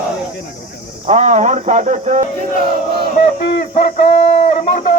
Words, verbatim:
ਹਾਂ ਹੁਣ ਸਾਡੇ ਚ ਮੋਦੀ ਸਰਕਾਰ ਮੁਰਦਾ